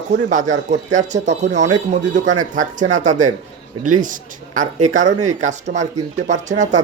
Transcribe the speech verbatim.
যখনই বাজার করতে আসছে তখনই অনেক মুদি দোকানে থাকছে না তাদের লিস্ট, আর এ কারণেই কাস্টমার কিনতে পারছে না।